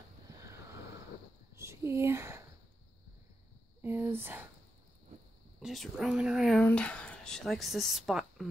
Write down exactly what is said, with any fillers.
She is just roaming around. She likes this spot